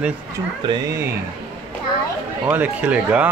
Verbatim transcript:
Dentro de um trem. Olha que legal.